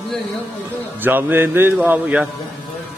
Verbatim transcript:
Canlı yayındayız abi, gel.